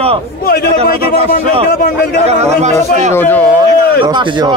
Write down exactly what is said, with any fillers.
দশ কেজি